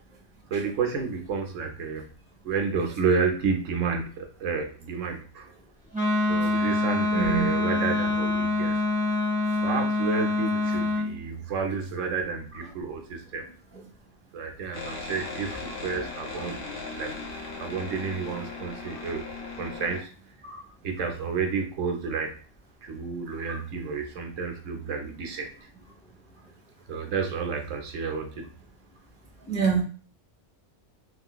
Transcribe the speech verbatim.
So the question becomes like, uh, when does loyalty demand uh, demand? So listen uh, rather than obedience. Perhaps loyalty should be values rather than people or system. So I think I can say if requires about like abandoning one's consci- uh, conscience, it has already caused like true loyalty may sometimes look like decent. So that's all I can say about it. Yeah.